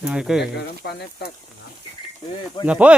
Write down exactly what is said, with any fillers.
नाही काय गरम पाण्यात टाक. ए पण नको